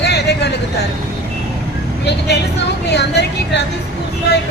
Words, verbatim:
ఎదగలుగుతారు. మీకు తెలుసు, మీ అందరికీ ప్రతి స్కూల్లో